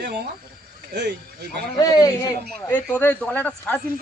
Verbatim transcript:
এই তোদের দলে একটা সাড়ে তিন